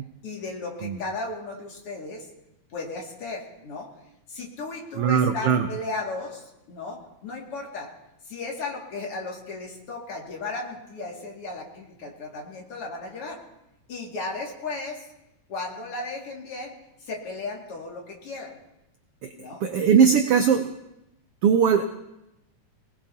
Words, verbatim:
y de lo que cada uno de ustedes puede hacer, ¿no? Si tú y tú claro, están claro. peleados, ¿no? No importa. Si es a, lo que, a los que les toca llevar a mi tía ese día a la clínica, el tratamiento, la van a llevar. Y ya después, cuando la dejen bien, se pelean todo lo que quieran, ¿no? En ese caso, tú al,